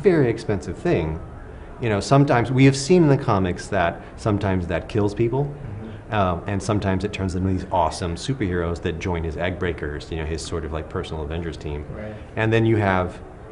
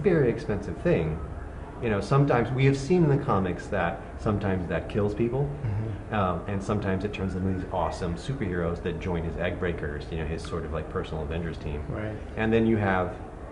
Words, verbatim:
very expensive thing. You know, sometimes we have seen in the comics that sometimes that kills people, mm-hmm. um, and sometimes it turns them into these awesome superheroes that join his Egg Breakers, you know, his sort of like personal Avengers team. Right. And then you have